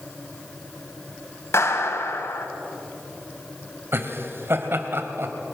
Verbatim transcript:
(no speech)